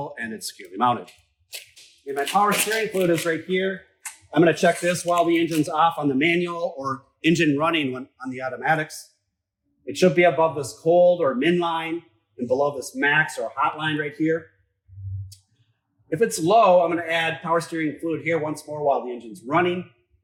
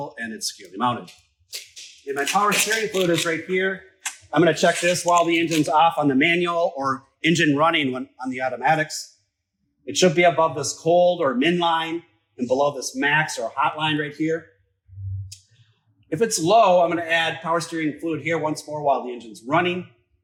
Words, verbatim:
and it's securely mounted. And my power steering fluid is right here. I'm going to check this while the engine's off on the manual or engine running when, on the automatics. It should be above this cold or min line and below this max or hot line right here. If it's low, I'm going to add power steering fluid here once more while the engine's running.